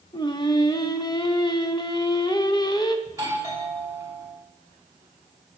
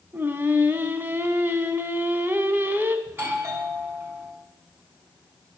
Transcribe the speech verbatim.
(no speech)